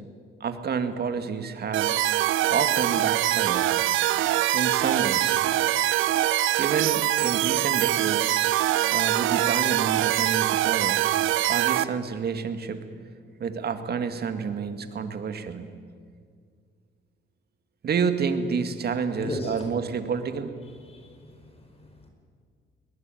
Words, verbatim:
Afghan policies have often backfired in some ways. Even in recent decades, uh, with the Taliban returning to power, Pakistan's relationship with Afghanistan remains controversial. Do you think these challenges are mostly political?